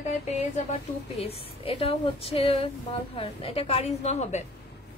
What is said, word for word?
টাকায় পেয়ে যাবা টু পিস। এটাও হচ্ছে মালহার, এটা কারিজমা হবে।